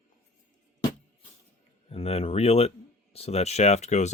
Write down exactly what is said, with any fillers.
and then reel it so that shaft goes